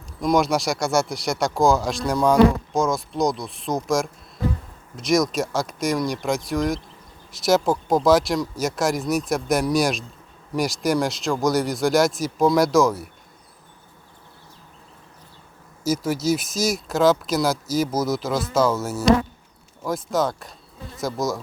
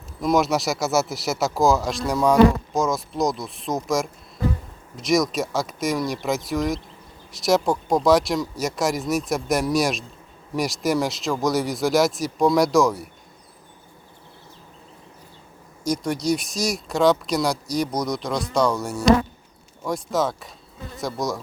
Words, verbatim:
Ну, можна ще казати, ще такого аж нема. Ну, по розплоду супер. Бджілки активні, працюють. Ще побачимо, яка різниця буде між, між тими, що були в ізоляції, по медовій. І тоді всі крапки над «і» будуть розставлені. Ось так це було.